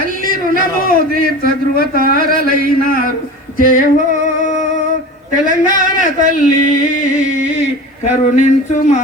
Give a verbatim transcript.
తల్లి రుణము దీర్ఘ ధృవతారలైనారు. జయ హో తెలంగాణ తల్లి కరుణించుమా.